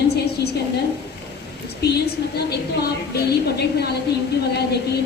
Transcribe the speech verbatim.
इस चीज़ के अंदर एक्सपीरियंस मतलब एक तो आप डेली प्रोजेक्ट बना लेते हैं यूट्यूब वगैरह देख के